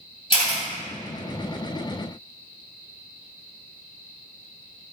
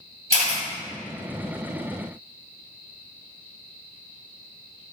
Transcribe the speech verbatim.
(no speech)